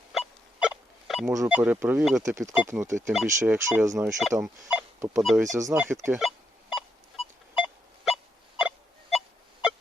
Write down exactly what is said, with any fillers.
Можу перепровірити, підкопнути, тим більше, якщо я знаю, що там попадаються знахідки.